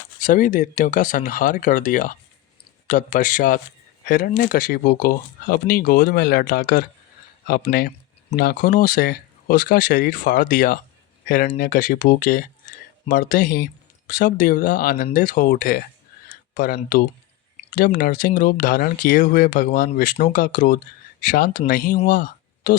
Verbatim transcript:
सभी दैत्यों का संहार कर दिया। तत्पश्चात हिरण्यकशिपु को अपनी गोद में लटाकर अपने नाखूनों से उसका शरीर फाड़ दिया। हिरण्यकशिपु के मरते ही सब देवता आनंदित हो उठे, परंतु जब नरसिंह रूप धारण किए हुए भगवान विष्णु का क्रोध शांत नहीं हुआ तो